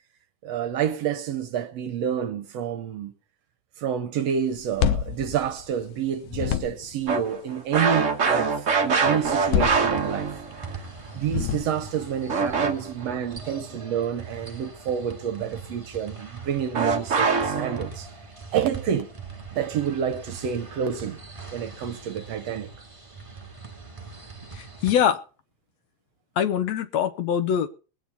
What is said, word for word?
uh, life lessons that we learn from from today's uh, disasters, be it just at sea or in any life, in any situation in life. These disasters, when it happens, man tends to learn and look forward to a better future and bring in many safety standards. Anything that you would like to say in closing when it comes to the Titanic? Yeah, I wanted to talk about the